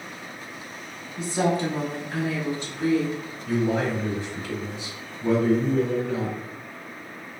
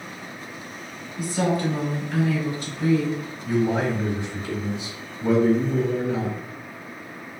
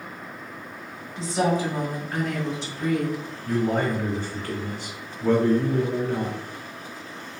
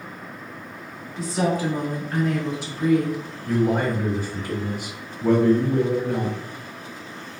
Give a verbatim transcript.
He stopped a moment, unable to breathe. You lie under the forgiveness, whether you will or not.